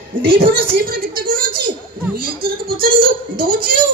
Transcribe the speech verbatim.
दी foot सी पर कितने कौन अच्छी ये तो तो पचन दो दो चियो